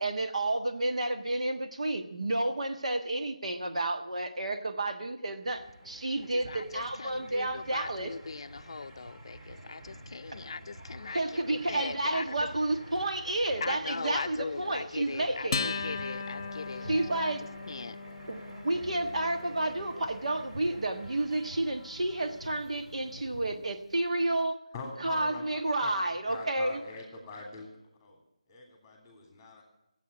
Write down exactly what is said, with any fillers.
and then all the men that have been in between. No one says anything about what Erykah Badu has done. She did just, the album Down Dallas. Badu being a hoe though, Vegas. I just can't. I just cannot. Get because and that is what Blue's point is. That's know, exactly the point she's it. making. I get it. I get it. She's like, we give Erykah Badu don't we the music she did she has turned it into an ethereal I'm, cosmic I'm, I'm, ride. Okay. Erykah Badu. Oh, Erykah Badu is not